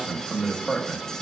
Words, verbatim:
from the department.